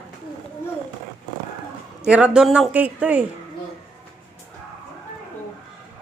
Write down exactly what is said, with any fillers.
Tira doon ng cake to eh.